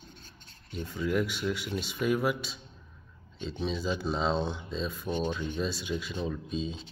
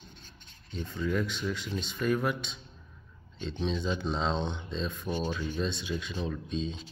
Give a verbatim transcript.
If reverse reaction is favored, it means that now therefore reverse reaction will be